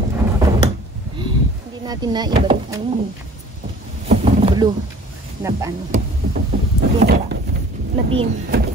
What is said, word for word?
Hindi natin na ibalik ang blue na paano. Na pin.